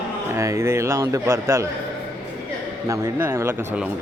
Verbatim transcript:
இதையெல்லாம் வந்து பார்த்தால் நம்ம என்ன விளக்கம் சொல்ல முடியும்?